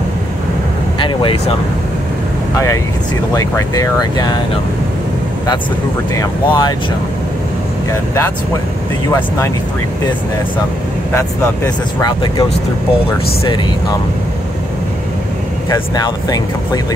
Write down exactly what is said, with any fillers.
anyways, um, oh yeah, you can see the lake right there again. Um, that's the Hoover Dam Lodge. Um, and that's what the U S ninety-three business. Um, that's the business route that goes through Boulder City. Um, because now the thing completely